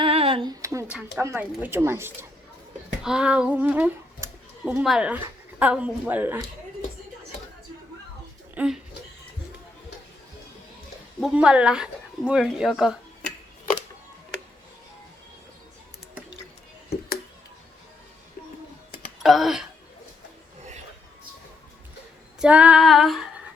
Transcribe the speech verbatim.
음, 잠깐만 물 좀 마시자. 아, 못, 못 말라. 아, 못 말라. 응. 못 말라. 물 이거. 아. 자.